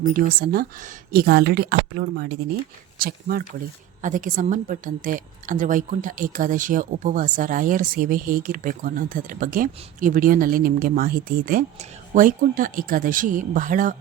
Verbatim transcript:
ವಿಡಿಯೋಸನ್ನು ಈಗ already upload ಮಾಡಿದ್ದೀನಿ, check ಮಾಡ್ಕೊಳ್ಳಿ. ಅದಕ್ಕೆ ಸಂಬಂಧಪಟ್ಟಂತೆ ಅಂದರೆ ವೈಕುಂಠ ಏಕಾದಶಿಯ ಉಪವಾಸ, ರಾಯರ ಸೇವೆ ಹೇಗಿರಬೇಕು ಅನ್ನೋಂಥದ್ರ ಬಗ್ಗೆ ಈ ವಿಡಿಯೋನಲ್ಲಿ ನಿಮಗೆ ಮಾಹಿತಿ ಇದೆ. ವೈಕುಂಠ ಏಕಾದಶಿ ಬಹಳ